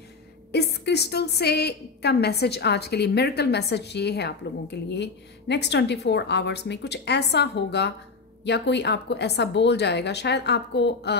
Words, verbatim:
इस क्रिस्टल से का मैसेज आज के लिए, मिरेकल मैसेज ये है आप लोगों के लिए, नेक्स्ट ट्वेंटी फोर आवर्स में कुछ ऐसा होगा या कोई आपको ऐसा बोल जाएगा, शायद आपको